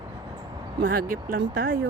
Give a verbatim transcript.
Mahagip lang tayo.